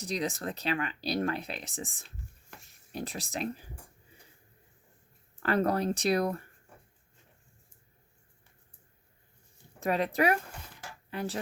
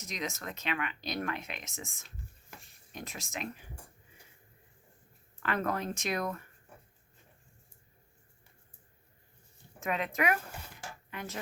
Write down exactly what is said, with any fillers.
to do this with a camera in my face is interesting. I'm going to thread it through and just